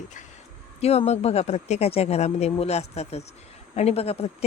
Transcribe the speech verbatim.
किंवा मग बघा प्रत्येकाच्या घरामध्ये मुलं असतातच आणि बघा प्रत्येक